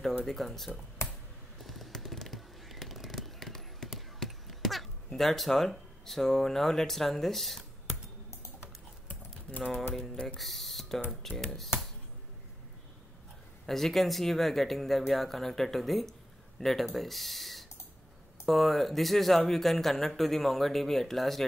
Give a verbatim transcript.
రెండవది console. That's all. So now let's run this node index.js. As you can see, we are getting that we are connected to the database. So this is how you can connect to the MongoDB Atlas